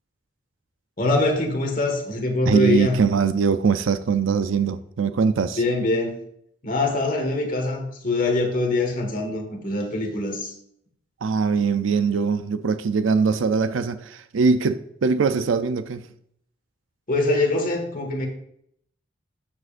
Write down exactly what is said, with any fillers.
Hola Melkin, ¿cómo estás? Hace tiempo no te ¿Y qué veía. más, Diego? ¿Cómo estás? ¿Cómo andas haciendo? ¿Qué me cuentas? Bien, bien. Nada, estaba saliendo de mi casa. Estuve ayer todo el día descansando. Me puse a ver películas. Ah, bien, bien. Yo, yo por aquí llegando hasta ahora a la casa. ¿Y qué películas estás viendo? ¿Qué? Pues ayer no sé, como que me